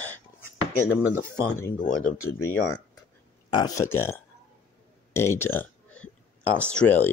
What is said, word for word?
in the motherfucking going up to New York, Africa, Asia, Australia.